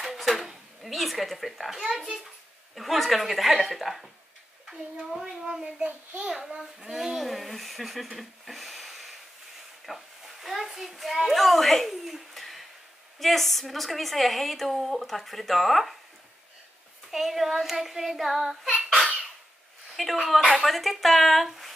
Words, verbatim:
Så vi ska inte flytta. Hon ska nog inte heller flytta. Men jag vill vara med dig hela tiden. Mm. Ja. Oh, hej! Yes, men då ska vi säga hej då och tack för idag. Hej då och tack för idag. Hej då och tack för att du tittade.